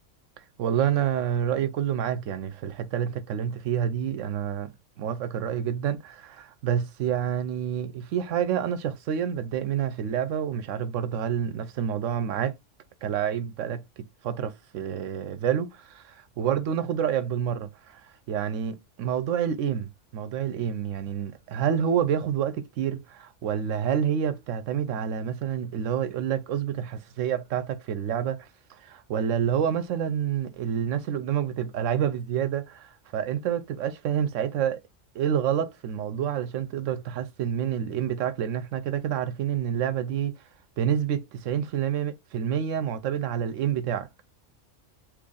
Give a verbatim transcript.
والله انا رايي كله معاك، يعني في الحته اللي انت اتكلمت فيها دي انا موافقك الراي جدا. بس يعني في حاجه انا شخصيا بتضايق منها في اللعبه، ومش عارف برضه هل نفس الموضوع معاك كلاعب بقالك فتره في فالو. وبرضه ناخد رايك بالمره. يعني موضوع الايم موضوع الايم يعني هل هو بياخد وقت كتير، ولا هل هي بتعتمد على مثلا اللي هو يقولك اظبط الحساسيه بتاعتك في اللعبه، ولا اللي هو مثلا الناس اللي قدامك بتبقى لعيبة بزيادة، فانت ما بتبقاش فاهم ساعتها ايه الغلط في الموضوع علشان تقدر تحسن من الايم بتاعك، لان احنا كده كده عارفين ان اللعبة دي بنسبة تسعين في المية في المية معتمدة على الايم بتاعك.